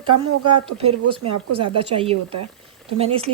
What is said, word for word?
कम होगा तो फिर वो उसमें आपको ज़्यादा चाहिए होता है, तो मैंने इसलिए